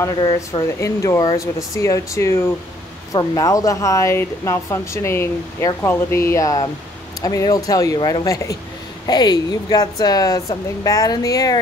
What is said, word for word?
monitors for the indoors with a C O two, formaldehyde malfunctioning, air quality. Um, I mean, it'll tell you right away, hey, you've got uh, something bad in the air.